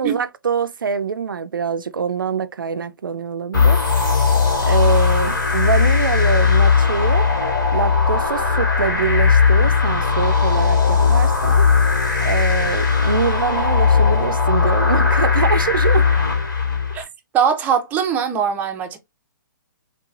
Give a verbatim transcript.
Uzak Doğu sevgim var birazcık. Ondan da kaynaklanıyor olabilir. Eee, vanilyalı matcha'yı laktozsuz sütle birleştirirsen, soğuk olarak yaparsan, eee, Nirvana'ya ulaşabilirsin diyorum o kadar. Daha tatlı mı normal matcha